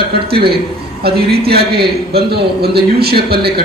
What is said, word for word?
ಕಟ್ತೀವಿ ಅದು ಈ ರೀತಿಯಾಗಿ ಬಂದು ಒಂದು ಯು ಶೇಪ್ ಅಲ್ಲಿ